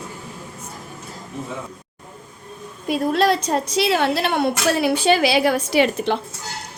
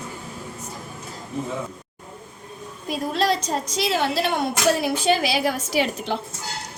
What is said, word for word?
இப்போ இது உள்ளே வச்சாச்சு. இதை வந்து நம்ம முப்பது நிமிஷம் வேக வச்சுட்டு எடுத்துக்கலாம்.